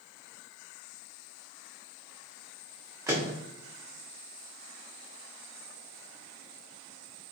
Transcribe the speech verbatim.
(no speech)